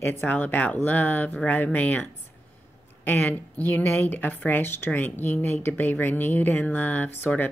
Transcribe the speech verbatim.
It's all about love, romance. And you need a fresh drink. You need to be renewed in love, sort of